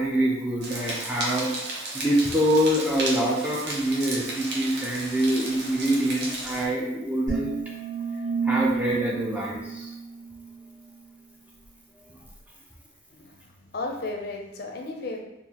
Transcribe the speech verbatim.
Very good that have discovered a lot of new recipes and ingredients I wouldn't have read otherwise. All favorites. Uh, any favorite?